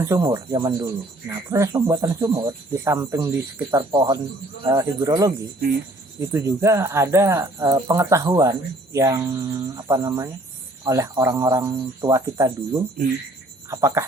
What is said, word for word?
sumur zaman dulu. Nah, proses pembuatan sumur di samping di sekitar pohon uh, hidrologi hmm. itu juga ada uh, pengetahuan yang apa namanya oleh orang-orang tua kita dulu. Hmm. Apakah